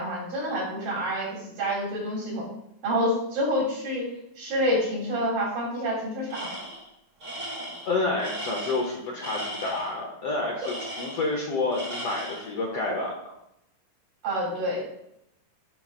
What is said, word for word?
的话，你真的还不如上 R X 加一个追踪系统，然后之后去室内停车的话，放地下停车场。N X 啊，只有什么差距大 ？N X 除非说你买的是一个盖板的。呃，对。